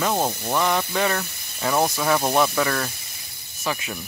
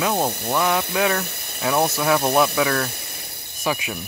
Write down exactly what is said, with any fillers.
smell a lot better and also have a lot better suction.